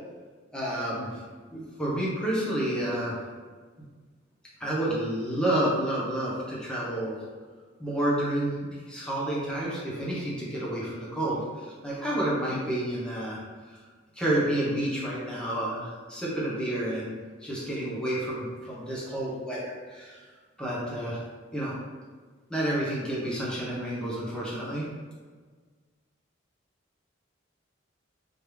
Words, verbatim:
Um, for me personally, uh, I would love, love, love to travel more during these holiday times, if anything, to get away from the cold. Like, I wouldn't mind being in the Caribbean beach right now, uh, sipping a beer and just getting away from, from this cold weather. But, uh, you know, not everything can be sunshine and rainbows, unfortunately.